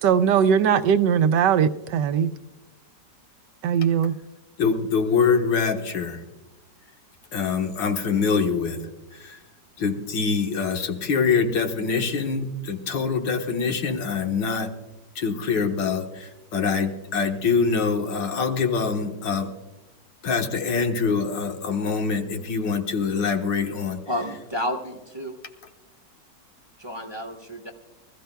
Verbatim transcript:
So, no, you're not ignorant about it, Patty. I yield. The, the word rapture, um, I'm familiar with. The, the uh, superior definition, the total definition, I'm not too clear about, but I, I do know, uh, I'll give um, uh, Pastor Andrew a, a moment if you want to elaborate on. Um, that would be two. John, that was your definition.